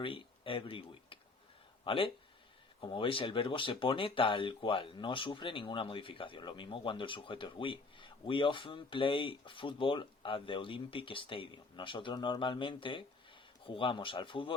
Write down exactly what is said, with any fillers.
every week, ¿vale? Como veis, el verbo se pone tal cual, no sufre ninguna modificación. Lo mismo cuando el sujeto es we. We often play football at the Olympic Stadium. Nosotros normalmente jugamos al fútbol